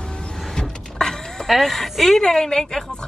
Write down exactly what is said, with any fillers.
Echt? Iedereen denkt echt wat